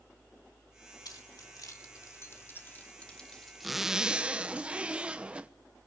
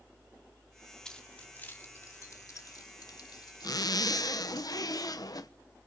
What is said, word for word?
(no speech)